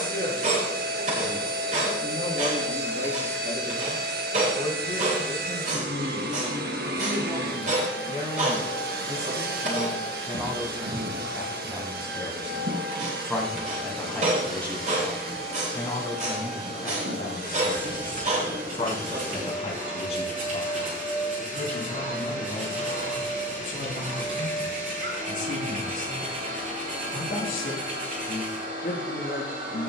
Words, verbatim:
Front and the height as you go. And all the training and down the stairs. Front and the height as you go. See, I'm about sick.